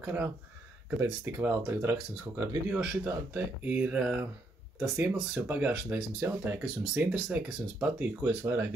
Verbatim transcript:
Karā, kāpēc es tik vēl tagad rakstu jums kaut kādu video šitādu te, ir uh, tas iemesls, jo pagājušajā nedēļā jums jautāju, kas jums interesē, kas jums patīk, ko es vairāk